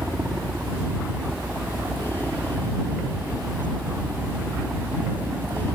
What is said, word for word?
(no speech)